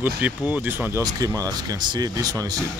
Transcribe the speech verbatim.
Good people, this one just came out. As you can see, this one is a